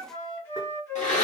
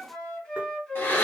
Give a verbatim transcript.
(no speech)